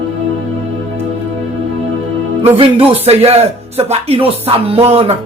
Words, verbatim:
Nous venons d'essayer, c'est pas innocemment